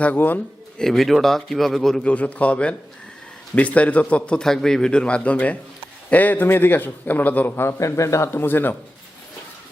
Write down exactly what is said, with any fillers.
থাকুন এই ভিডিওটা কিভাবে গরুকে ওষুধ খাওয়াবেন বিস্তারিত তথ্য থাকবে এই ভিডিওর মাধ্যমে। এ তুমি এদিকে আসো, ক্যামেরাটা ধরো, হ্যাঁ প্যান্ট প্যান্টে হাতটা মুছে নাও।